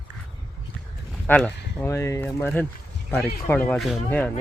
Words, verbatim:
હાલો હવે અમારે પારી ખોળ વાજવાનું હે